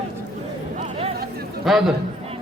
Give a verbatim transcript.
Hadi.